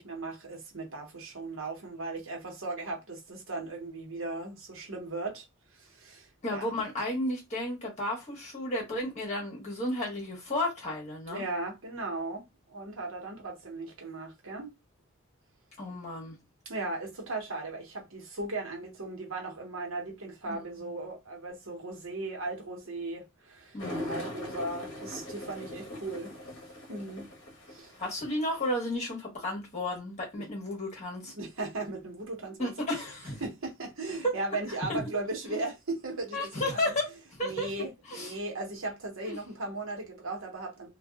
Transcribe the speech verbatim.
mehr mache, ist mit Barfußschuhen laufen, weil ich einfach Sorge habe, dass das dann irgendwie wieder so schlimm wird. Ja, ja, wo man eigentlich denkt, der Barfußschuh, der bringt mir dann gesundheitliche Vorteile, ne? Ja, genau. Und hat er dann trotzdem nicht gemacht, gell? Oh Mann. Ja, ist total schade, weil ich habe die so gern angezogen. Die waren auch in meiner Lieblingsfarbe, mhm. so, weißt du, so Rosé, Altrosé. Mhm. Das, die fand ich echt cool. Mhm. Hast du die noch oder sind die schon verbrannt worden bei, mit einem Voodoo-Tanz? Mit einem Voodoo-Tanz? Ja, wenn ich abergläubisch wäre, würde ich das machen. Nee, nee, also ich habe tatsächlich noch ein paar Monate gebraucht, aber habe dann